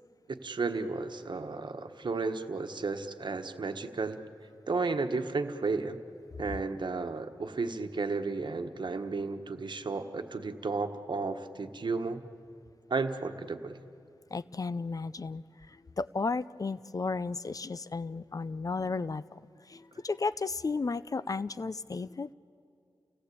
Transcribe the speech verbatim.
It really was. Uh, Florence was just as magical, though in a different way. And the Uffizi Gallery and climbing to the shop, uh, to the top of the Duomo, unforgettable. I can imagine. The art in Florence is just on another level. Did you get to see Michelangelo's David?